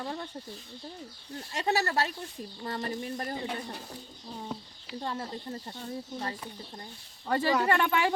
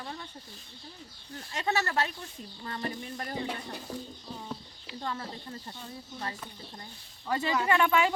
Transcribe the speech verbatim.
আমার বাসাতে এখানে আমরা বাড়ি করছি মানে মেন বাড়ি হয়ে যাবে কিন্তু আমরা তো এখানে থাকি বাড়ি করছি এখানে ওই যে ঠিকানা পাই